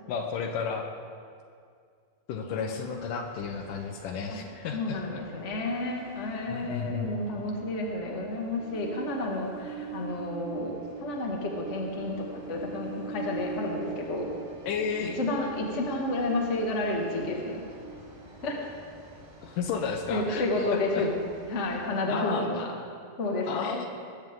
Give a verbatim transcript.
まあこれからどのくらい進むかなっていうような感じですかね。そうなんですね。えー、楽しいですね。羨ましい。カナダもあのカナダに結構転勤とかって私の会社であるんですけど、えー、一番一番羨ましがられる地域ですね。そうなんですか。仕事でしょ。はい、カナダフードはそうですね。